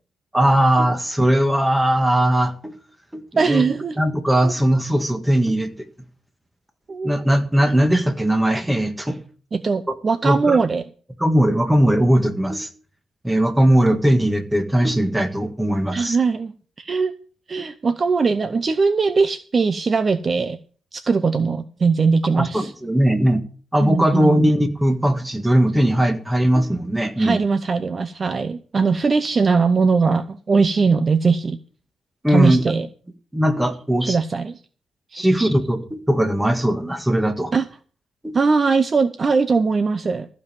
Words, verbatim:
ああ、それは、なんとかそのソースを手に入れて、な、な、な、なんでしたっけ、名前。えっと、えっと、ワカモーレ。ワカモーレ、ワカモーレ、覚えておきます。えー、ワカモーレを手に入れて試してみたいと思います。はい。ワカモーレな、自分でレシピ調べて作ることも全然できまあ、す。そうですよね。ねアボカド、ニンニク、パクチー、どれも手に入り、入りますもんね。入ります、入ります。はい。あの、フレッシュなものが美味しいので、ぜひ試してなんか、こう、ください。シーフードととかでも合いそうだな、それだと。あ、ああ、合いそう、合いと思います。